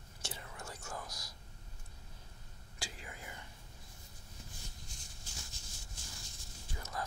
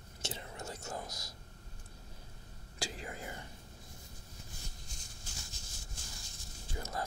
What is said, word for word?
Getting really close to your ear. Your left